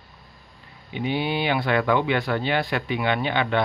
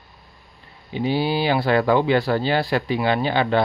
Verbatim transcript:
Ini yang saya tahu biasanya settingannya ada